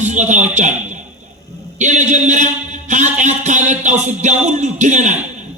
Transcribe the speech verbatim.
ስጦታዎች አሉ። የመጀመሪያ ኃጢአት ካመጣው ፍዳ ሁሉ ድነናል።